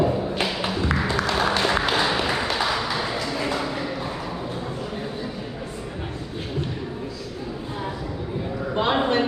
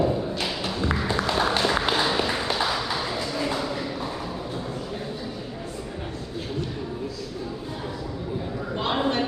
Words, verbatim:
பானுவன்